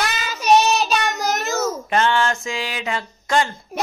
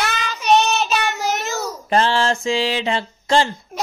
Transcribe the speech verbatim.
ढ से ढक्कन।